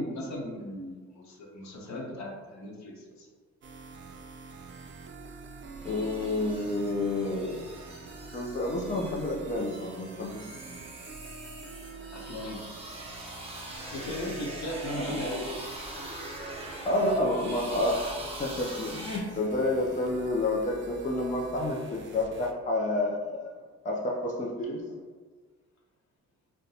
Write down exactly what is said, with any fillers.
مثلا من المس- المسلسلات بتاعت نتفليكس مثلا. مم، بس بص انا بحب الافلام بصراحه، مش بحب المسلسلات. افلام. انت نتفليكس فيها افلام جامده قوي. اه لا ما ما صدقني الافلام دي لو قلت لك كل ما افتح نتفليكس افتح آه، افتح فاست اند فيوريوس.